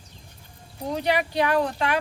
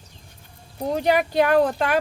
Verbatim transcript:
पूजा क्या होता है